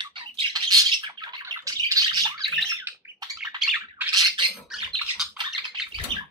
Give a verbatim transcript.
(no speech)